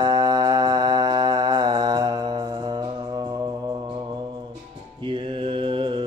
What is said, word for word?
Yeah.